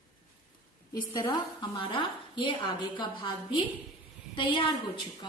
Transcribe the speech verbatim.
इस तरह हमारा ये आगे का भाग भी तैयार हो चुका